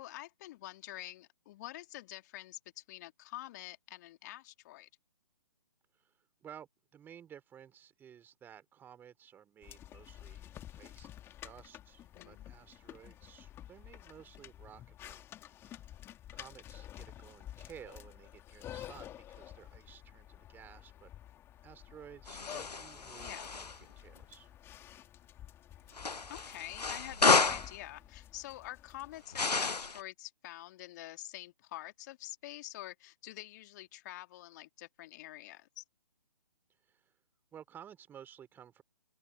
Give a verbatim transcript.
So I've been wondering, what is the difference between a comet and an asteroid? Well, the main difference is that comets are made mostly of ice and dust, but asteroids, they're made mostly of rock and rock. Comets get a glowing tail when they get near the sun because their ice turns into gas, but asteroids don't usually Yeah. have big tails. Okay, I had no idea. So are comets and asteroids found in the same parts of space, or do they usually travel in like different areas? Well, comets mostly come from